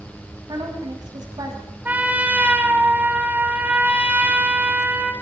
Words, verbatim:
Oh, this was pleasant.